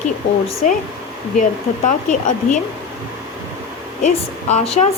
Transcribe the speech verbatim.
की ओर से व्यर्थता के अधीन। इस आशा